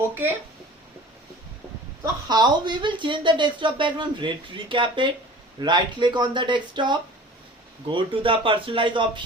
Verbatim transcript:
Okay. So how we will change the desktop background? Let's recap it. Right click on the desktop. Go to the personalize option.